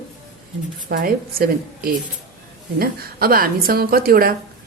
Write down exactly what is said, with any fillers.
Five seven at होइन। अब हामीसँग कतिवटा